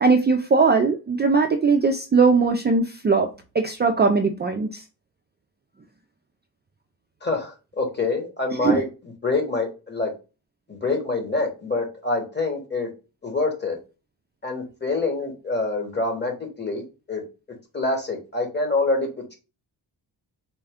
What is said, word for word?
And if you fall, dramatically just slow motion flop, extra comedy points. Huh, okay, I might break my like break my neck, but I think it worth it. And failing uh, dramatically, it, it's classic. I can already picture.